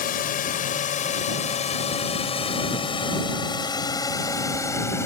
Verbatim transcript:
(no speech)